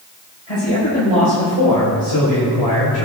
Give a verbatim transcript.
Has he ever been lost before? Sylvia inquired,